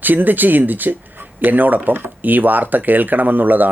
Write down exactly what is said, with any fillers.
ചിന്തിച്ച് ചിന്തിച്ച് എന്നോടൊപ്പം ഈ വാർത്ത കേൾക്കണമെന്നുള്ളതാണ്